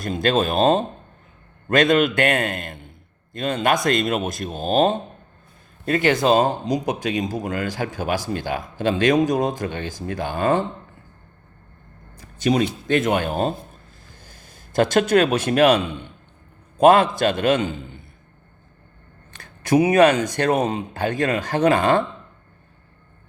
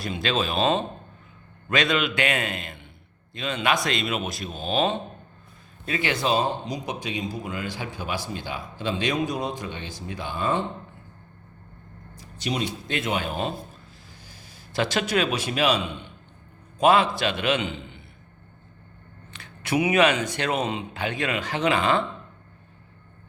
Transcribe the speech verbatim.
보시면 되고요. rather than 이거는 not의 의미로 보시고 이렇게 해서 문법적인 부분을 살펴봤습니다. 그 다음 내용적으로 들어가겠습니다. 지문이 꽤 좋아요. 자, 첫 줄에 보시면 과학자들은 중요한 새로운 발견을 하거나